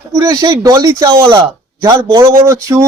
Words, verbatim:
পুরে সেই ডলি চাওয়ালা যার বড় বড় চুল,